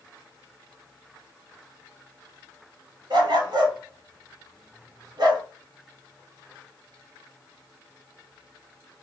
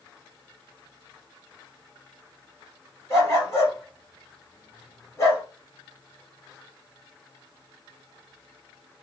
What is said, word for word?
(no speech)